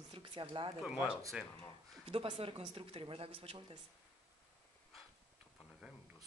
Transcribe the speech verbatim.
Rekonstrukcija vlade. To je moja ocena, no. Kdo pa so rekonstruktorji, morda gospod Šoltes? To pa ne vem, kdo